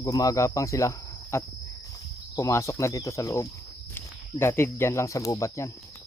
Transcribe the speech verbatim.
gumagapang sila at pumasok na dito sa loob. Dati dyan lang sa gubat yan.